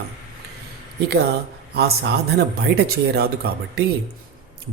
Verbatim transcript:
ఇక ఆ సాధన బయట చేయరాదు కాబట్టి